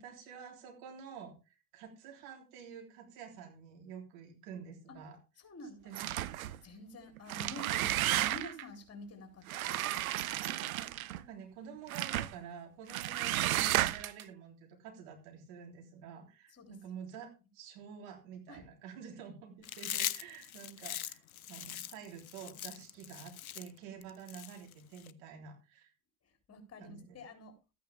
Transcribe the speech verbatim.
私はそこのカツ飯っていうカツ屋さんによく行くんですあ、が、そうな知っんてです。ますか？全然、あ、ニュース、皆さんしか見てなかった。なんかね、子供がいるから、子供の食べられるもんっていうとカツだったりするんですが、そうでなんかす。もうザ昭和みたいな感じのお店で、なんかあの入ると座敷があって競馬が流れててみたいなわかり感ます。で、じです。あの、